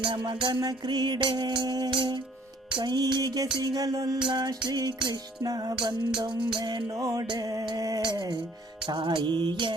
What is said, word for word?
ಮಗನ ಕ್ರೀಡೆ ಕೈಗೆ ಸಿಗಲೊಲ್ಲ ಶ್ರೀಕೃಷ್ಣ ಬಂದೊಮ್ಮೆ ನೋಡೆ ತಾಯಿಯೇ